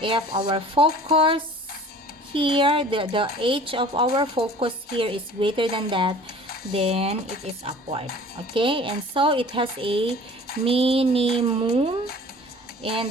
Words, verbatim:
F, our focus here, the, the H of our focus here is greater than that, then it is upward. Okay, and so it has a minimum, and